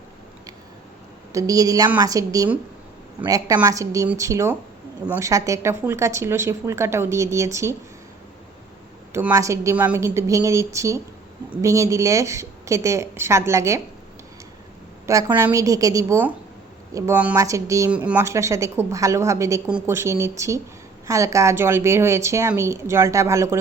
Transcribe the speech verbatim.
তো দিয়ে দিলাম মাছের ডিম। আমার একটা মাছের ডিম ছিল এবং সাথে একটা ফুলকা ছিল, সেই ফুলকাটাও দিয়ে দিয়েছি। তো মাছের ডিম আমি কিন্তু ভেঙে দিচ্ছি, ভেঙে দিলে খেতে স্বাদ লাগে। তো এখন আমি ঢেকে দিব এবং মাছের ডিম মশলার সাথে খুব ভালোভাবে দেখুন কষিয়ে নিচ্ছি। হালকা জল বের হয়েছে, আমি জলটা ভালো করে